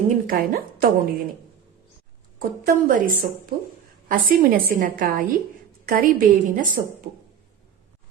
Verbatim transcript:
ತೆಂಗಿನಕಾಯಿನ ತಗೊಂಡಿದ್ದೀನಿ. ಕೊತ್ತಂಬರಿ ಸೊಪ್ಪು, ಹಸಿಮೆಣಸಿನಕಾಯಿ, ಕರಿಬೇವಿನ ಸೊಪ್ಪು.